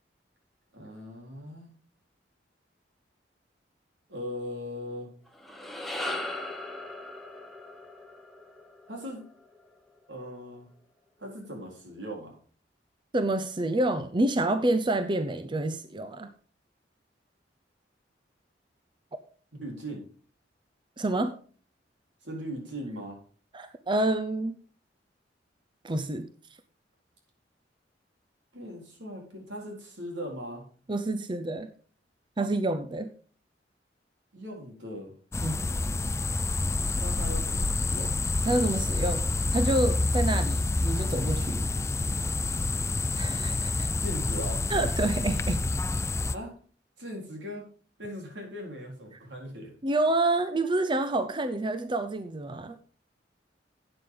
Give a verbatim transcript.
아,呃，它是呃，它是怎么使用啊？怎么使用？你想要变帅变美，你就会使用啊。滤镜什么？是滤镜吗？嗯，不是，变帅变，它是吃的吗？不是吃的，它是用的。用的，嗯，那它要怎么使用？它是怎么使用？它就在那里，你就走过去。镜子哦。对，啊，镜子跟变帅变美有什么关联？有啊，你不是想要好看，你才会去照镜子吗？